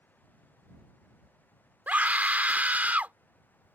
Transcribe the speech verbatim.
(no speech)